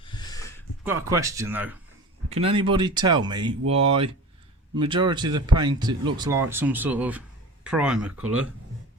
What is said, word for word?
I've got a question though. Can anybody tell me why the majority of the paint, it looks like some sort of primer colour,